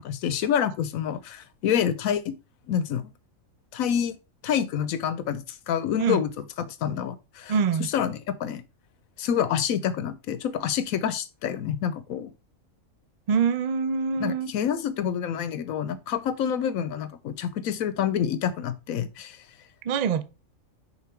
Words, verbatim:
かして、しばらくその、いわゆる体、なんつうの、体、体育の時間とかで使う運動靴を使ってたんだわ。うん。そしたらね、やっぱね、すごい足痛くなって、ちょっと足怪我したよね。なんかこう、うーなんかん。怪我すってことでもないんだけど、なんかかかとの部分がなんかこう着地するたんびに痛くなって、何が